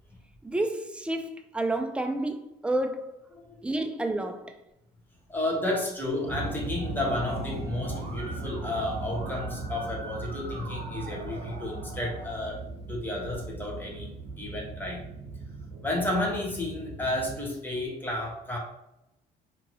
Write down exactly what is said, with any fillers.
This shift alone can be earned yield a lot. Uh, that's true. I'm thinking that one of the most beautiful uh, outcomes of a positive thinking is ability to instead uh, to the others without any even trying. When someone is seeing us to stay calm,